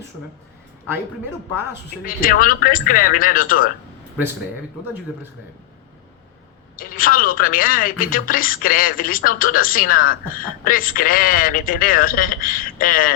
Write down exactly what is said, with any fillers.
isso, né? Aí o primeiro passo seria... I P T U não prescreve, né, doutor? Prescreve, toda dívida prescreve. Ele falou pra mim, ah, I P T U prescreve, eles estão tudo assim na... prescreve, entendeu? É...